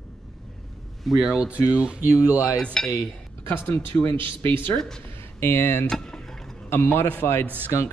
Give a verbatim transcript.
We are able to utilize a custom two inch spacer and a modified skunk